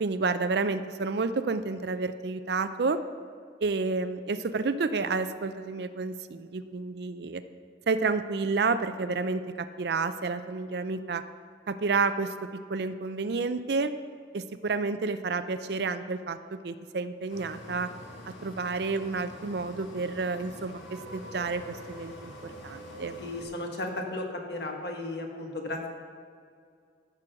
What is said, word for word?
Quindi guarda, veramente sono molto contenta di averti aiutato, ehm, e soprattutto che hai ascoltato i miei consigli, quindi stai tranquilla perché veramente capirà, se è la tua migliore amica, capirà questo piccolo inconveniente e sicuramente le farà piacere anche il fatto che ti sei impegnata a trovare un altro modo per, insomma, festeggiare questo evento importante. Sì, sono certa che lo capirà. Poi appunto gra